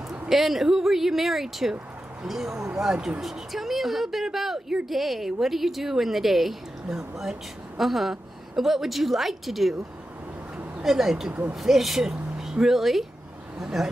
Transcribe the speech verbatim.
And who were you married to? Leo Rogers. Tell me a little bit about your day. What do you do in the day? Not much. Uh-huh. And what would you like to do? I'd like to go fishing. Really? And I